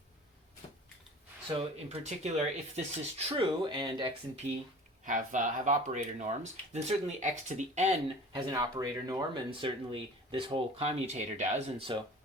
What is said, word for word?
So in particular, if this is true and x and p have uh, have operator norms, then certainly x to the n has an operator norm, and certainly this whole commutator does. And so